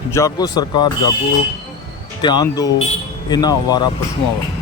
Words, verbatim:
ਜਾਗੋ ਸਰਕਾਰ ਜਾਗੋ, ਧਿਆਨ ਦਿਓ ਇਹਨਾਂ ਅਵਾਰਾ ਪਸ਼ੂਆਂ ਵੱਲ।